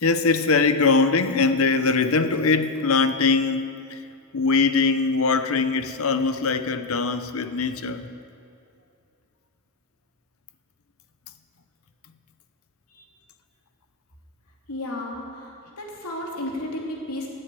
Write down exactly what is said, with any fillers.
Yes, it's very grounding and there is a rhythm to it. Planting, weeding, watering, it's almost like a dance with nature. Yeah, that sounds incredibly peaceful.